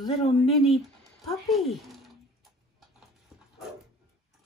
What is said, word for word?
Little mini puppy.